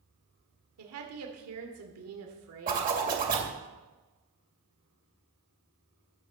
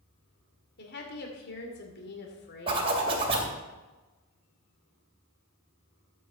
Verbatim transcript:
It had the appearance of being afraid.